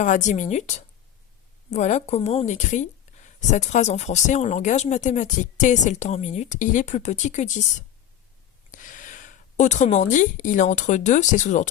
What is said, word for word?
à dix minutes. Voilà comment on écrit cette phrase en français en langage mathématique. T, c'est le temps en minutes, il est plus petit que dix. Autrement dit, il est entre deux, c'est sous-entendu